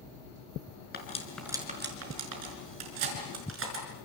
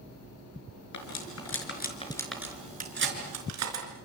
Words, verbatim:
(no speech)